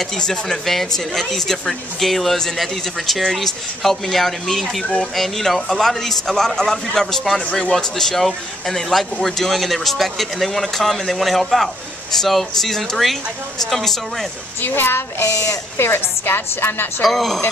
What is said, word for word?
at these different events and at these different galas and at these different charities, helping out and meeting people. And you know, a lot of these, a lot of, a lot of people have responded very well to the show, and they like what we're doing, and they respect it, and they want to come and they want to help out. So season three, it's gonna be so random. Do you have a favorite sketch? I'm not sure. Oh. If